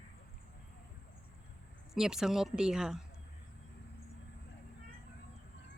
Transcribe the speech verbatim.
เงียบสงบดีค่ะ